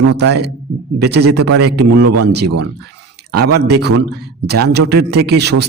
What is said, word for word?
তাই বেঁচে যেতে পারে একটি মূল্যবান জীবন। আবার দেখুন, যানজটের থেকে স্বস্তি